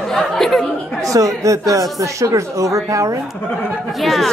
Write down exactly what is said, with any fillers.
So the, the, the sugar's overpowering? Yeah.